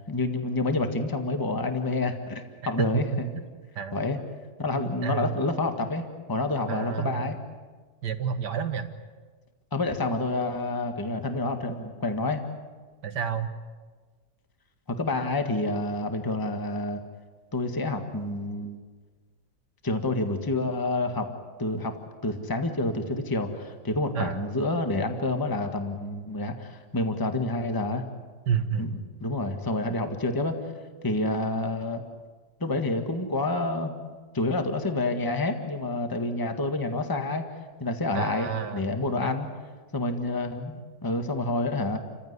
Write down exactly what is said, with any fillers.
như như, như mấy nhân vật chính trong mấy bộ anime học đời ấy. À, Vậy nó là nó là à, lớp, lớp phó học tập ấy, hồi đó tôi học ở lớp cấp ba ấy. à, vậy cũng học giỏi lắm nha. Không biết tại sao mà tôi ờ, kiểu như là thân với nó phải nói. Tại sao? Hồi cấp ba ấy thì ờ, bình thường là tôi sẽ học ừm, trường tôi thì buổi trưa học từ học từ sáng tới trưa, từ trưa tới chiều, thì có một À, khoảng giữa để ăn cơm á là tầm mười hai mười một giờ tới mười hai giờ á. ừ, ừ, Ừ, đúng rồi, xong rồi đi học buổi trưa tiếp á. Thì ờ, lúc đấy thì cũng có, chủ yếu là tụi nó sẽ về nhà hết, nhưng mà tại vì nhà tôi với nhà nó xa ấy, nên là sẽ ở lại à, để mua đồ ăn. Xong rồi ờ, ừ, xong rồi hồi ấy hả